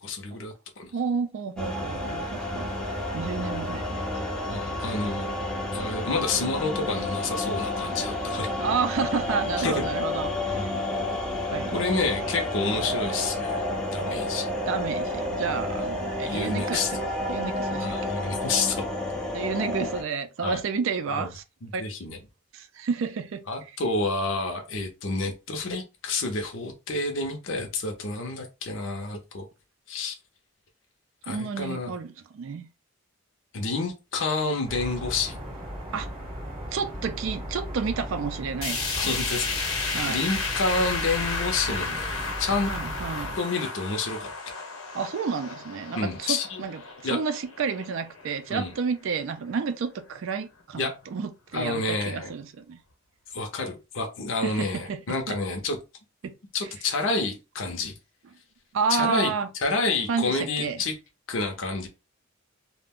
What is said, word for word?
かそれぐらいだったかな。ほうほうほう。にじゅうねんまえ。あの、あれまだスマホとかなさそうな感じだったから。ああ、なるほど、なるほど。これね、結構面白いっすよ。ダメージ。ダメージ。じゃあ、ユーネクスト。ユーネクスト。ユーネクスト。ユーネクストで探してみています。ぜひね。あとは、えっと、ネットフリックスで法廷で見たやつだとなんだっけな、あと、あれかな。あるんですかね。リンカーン弁護士。あ、ちょっとき、ちょっと見たかもしれない。そうです。はい、リンカーン弁護士もね、ちゃんと見ると面白かった。あ、そうなんですね。なんかちょっと、なんかそんなしっかり見てなくて、ちらっと見て、なんか、なんかちょっと暗いかなと思ってやった気がするんですよね。わかる。わ、あのね、なんかね、ちょっと、ちょっとチャラい感じ。チャラい、チャラいコメディチックな感じ。